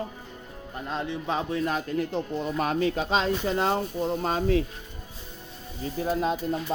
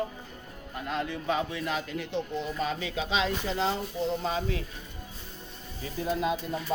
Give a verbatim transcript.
Panalo yung baboy natin ito, puro mami. Kakain siya ng puro mami. Bibilan natin ng baboy.